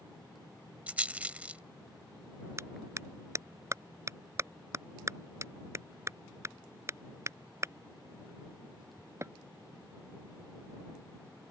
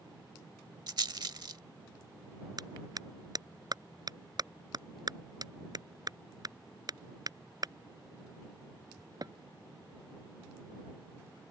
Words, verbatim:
(no speech)